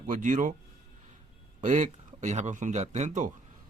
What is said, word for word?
को जीरो एक, और यहाँ पे हम समझाते हैं दो।